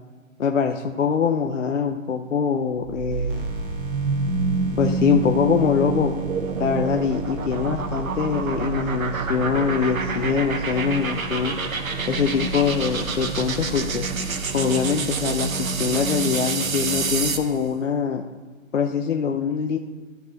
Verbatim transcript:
Me parece un poco como, ajá, un poco, eh, pues sí, un poco como loco, la verdad, y, y tiene bastante imaginación y exige demasiada imaginación ese tipo de, de cuentos porque obviamente, o sea, la ficción y la realidad no tiene- no tienen como una, por así decirlo, un